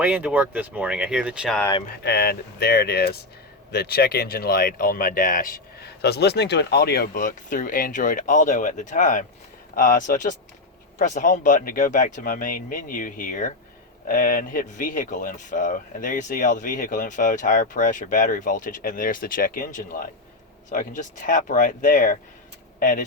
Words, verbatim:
Way into work this morning, I hear the chime, and there it is, the check engine light on my dash. So I was listening to an audiobook through Android Auto at the time, uh, so I just press the home button to go back to my main menu here and hit vehicle info, and there you see all the vehicle info, tire pressure, battery voltage, and there's the check engine light. So I can just tap right there, and it